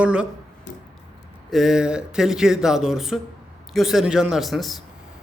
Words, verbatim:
Zorlu. Ee, tehlikeli daha doğrusu. Gösterince anlarsınız.